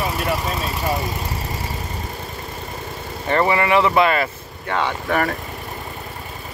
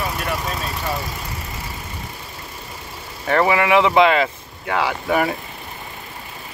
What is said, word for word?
Don't get up in these holes. There went another bass. God darn it.